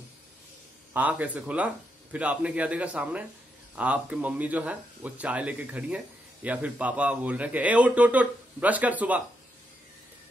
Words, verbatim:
हाँ कैसे खुला? फिर आपने क्या देखा सामने? आपके मम्मी जो है वो चाय लेके खड़ी है, या फिर पापा बोल रहे हैं कि ए उठ उठ उठ ब्रश कर सुबह।